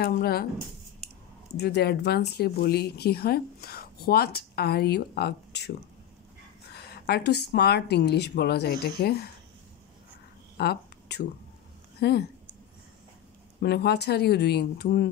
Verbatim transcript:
আমরা যদি অ্যাডভান্সলি বলি কি হয়, what are you up to. আর একটু স্মার্ট ইংলিশ বলা যায় এটাকে, আপ টু। হ্যাঁ, মানে হোয়াট আর ইউ ডুইং, তুমি